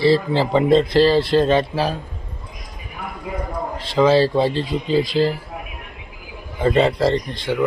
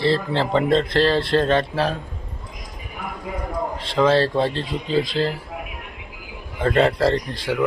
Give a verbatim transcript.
એક ને પંદર થયા છે રાતના, સવા એક વાગી ચૂક્યો છે. અઢાર તારીખની શરૂઆત